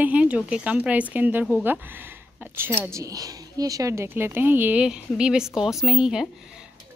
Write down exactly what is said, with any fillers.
हैं जो कि कम प्राइस के अंदर होगा। अच्छा जी, ये शर्ट देख लेते हैं, ये भी विस्कोस में ही है।